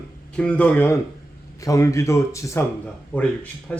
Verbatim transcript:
김동연 경기도지사입니다. 올해 육십팔 세